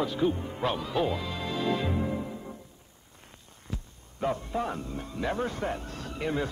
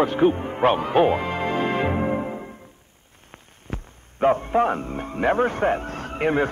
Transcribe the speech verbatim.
Scoop from Ford. The fun never sets in this